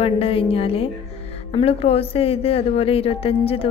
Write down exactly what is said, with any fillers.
കണ്ടു കഴിഞ്ഞാൽ നമ്മൾ ക്രോസ് ചെയ്ത് അതുപോലെ ഇരുപത്തഞ്ച്